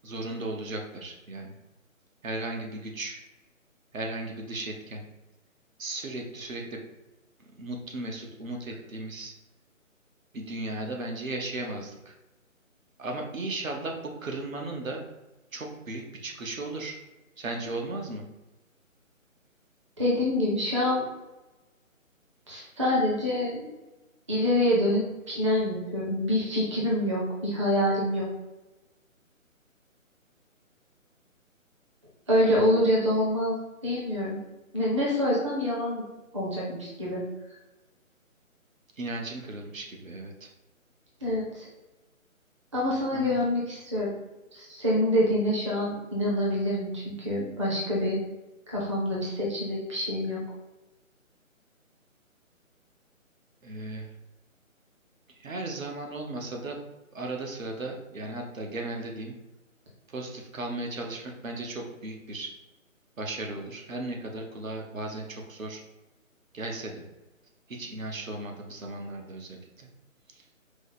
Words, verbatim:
zorunda olacaklar. Yani herhangi bir güç, herhangi bir dış etken, sürekli sürekli mutlu mesut, umut ettiğimiz bir dünyada bence yaşayamazdık. Ama inşallah bu kırılmanın da çok büyük bir çıkışı olur. Sence olmaz mı? Dediğim gibi şu an sadece ileriye dönük plan yapıyorum. Bir fikrim yok, bir hayalim yok. Öyle olur ya da olmaz diyemiyorum. Ne, ne söylesem yalan olacakmış gibi. İnancın kırılmış gibi, evet. Evet. Ama sana güvenmek istiyorum. Senin dediğine şu an inanabilirim çünkü başka bir kafamda bir seçenek, bir şeyim yok. Ee, her zaman olmasa da arada sırada, yani hatta genelde diyeyim, pozitif kalmaya çalışmak bence çok büyük bir başarı olur. Her ne kadar kulağa bazen çok zor gelse de, hiç inançlı olmadığımız zamanlarda özellikle.